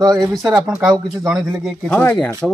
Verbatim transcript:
तो ए विषय आपन काहू किछि जणै थिले कि किछि हां आज्ञा